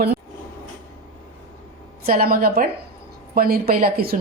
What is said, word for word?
चला मग आपण पनीर पहिला किसून